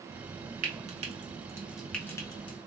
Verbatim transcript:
(no speech)